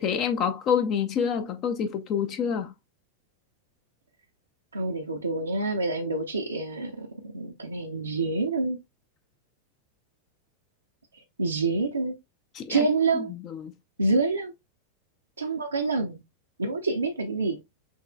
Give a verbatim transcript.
Thế em có câu gì chưa? Có câu gì phục thù chưa? Câu để phục thù nhá. Bây giờ em đố chị cái này dễ thôi. Dễ thôi. Chị trên lông rồi, dưới lông, trong có cái lồng. Đố chị biết là cái gì?